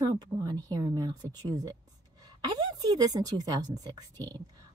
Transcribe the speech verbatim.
Trump won here in Massachusetts. I didn't see this in two thousand sixteen.